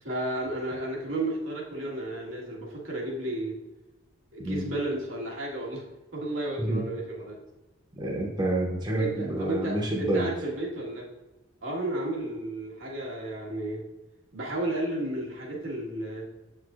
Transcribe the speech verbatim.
فانا انا كمان محتار اكل ايه وانا نازل، بفكر اجيب لي كيس مم. بالانس ولا حاجه والله والله واكل وانا مم. ماشي خلاص. انت انت شكلك انت طب انت ماشي انت قاعد في بدايت. البيت ولا لا؟ اه انا عامل حاجه يعني، بحاول اقلل من الحاجات